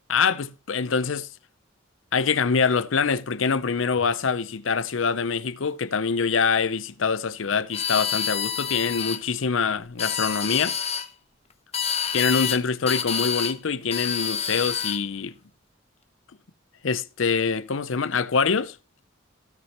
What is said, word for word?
Ah, pues entonces hay que cambiar los planes. ¿Por qué no primero vas a visitar a Ciudad de México? Que también yo ya he visitado esa ciudad y está bastante a gusto. Tienen muchísima gastronomía. Tienen un centro histórico muy bonito y tienen museos y, este, ¿cómo se llaman? Acuarios.